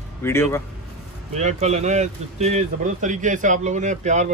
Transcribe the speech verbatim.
Video का। तो यार कल है ना इतनी जबरदस्त तरीके से आप लोगों ने प्यार